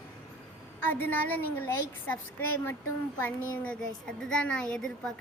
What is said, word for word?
அதனால நீங்கள் like subscribe மட்டும் பண்ணிடுங்க கைஸ். அதுதான் நான் எதிர்பார்க்குறேன்.